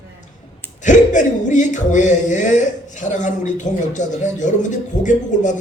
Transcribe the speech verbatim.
특별히 우리 교회에 사랑하는 우리 동역자들은 여러분들이 복의 복을 받은